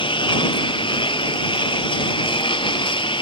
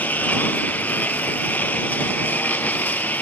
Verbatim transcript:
(no speech)